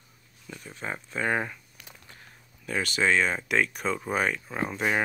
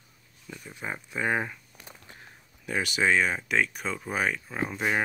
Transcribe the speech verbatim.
Look at that there. There's a uh, date code right around there.